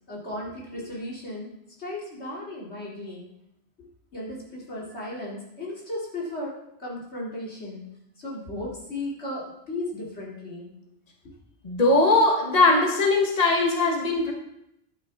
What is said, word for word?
A conflict resolution styles vary widely. Elders prefer silence, youngsters prefer confrontation. So both seek uh, peace differently. Though the understanding styles has been